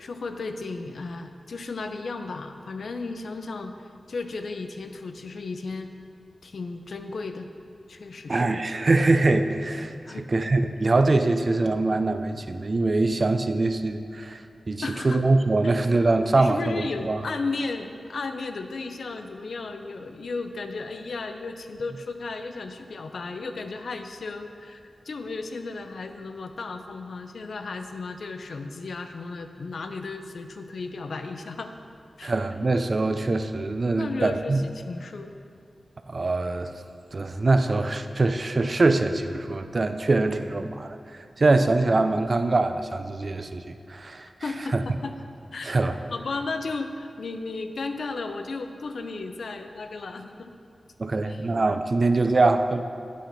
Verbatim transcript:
社会背景呃就是那个样吧。反正你想想，就觉得以前土其实以前挺珍贵的，确实是。哎，嘿嘿嘿，这个聊这些其实蛮难为情的，因为想起那是一起初中时候那那段杀是不马特的时是有光。暗恋暗恋的对象怎么样？有又感觉哎呀，又情窦初开，又想去表白，又感觉害羞，就没有现在的孩子那么大方哈。现在孩子嘛，就有手机啊什么的，哪里都随处可以表白一下。呃，那时候确实那那时候是写感情书，呃，对，那时候是是是写情书，但确实挺肉麻的。现在想起来还蛮尴尬的，想起这些事情，对吧？好吧，那就你你尴尬了，我就不和你再那个了。OK，那今天就这样，拜